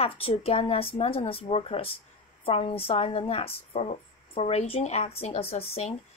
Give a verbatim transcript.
have to get nest maintenance workers from inside the nest. For foraging acting as a sink